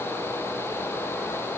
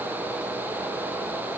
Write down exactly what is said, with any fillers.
(no speech)